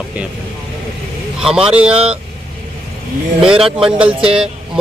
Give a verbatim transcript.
आपके यहाँ? हमारे यहाँ मेरठ मंडल से